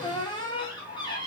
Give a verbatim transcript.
(no speech)